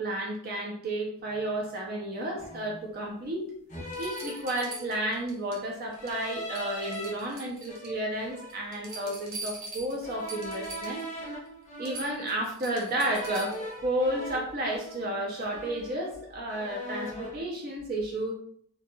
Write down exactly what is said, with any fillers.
Land can take five or seven years uh, to complete. It requires land, water supply, uh, environmental clearance, and thousands of crores of investment. Even after that, uh, coal supplies uh, shortages, uh, transportations issue,